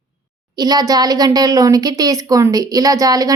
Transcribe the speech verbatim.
ఇలా జాలిగంటలోనికి తీసుకోండి. ఇలా జాలిగంట